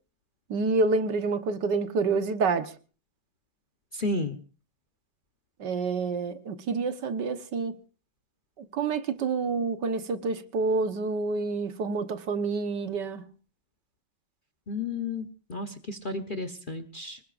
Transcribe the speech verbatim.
E eu lembrei de uma coisa que eu tenho curiosidade. Sim. É, eu queria saber assim, como é que tu conheceu teu esposo e formou tua família? Hum, nossa, que história interessante.